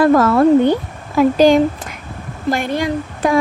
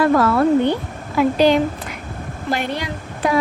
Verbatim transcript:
బాగుంది, అంటే మరీ అంత